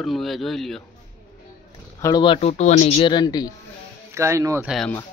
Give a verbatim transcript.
નું એ જોઈ લ્યો, હળવા તૂટવાની ગેરંટી, કાંઈ ન થાય આમાં।